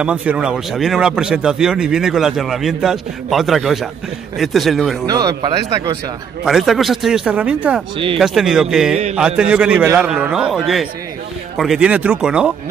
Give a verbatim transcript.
Amancio en una bolsa, viene una presentación y viene con las herramientas para otra cosa. Este es el número uno. No, para esta cosa. ¿Para esta cosa has traído esta herramienta? Sí. ¿Qué has tenido que, has tenido que nivelarlo, ¿no? ¿O qué? Sí. Porque tiene truco, ¿no?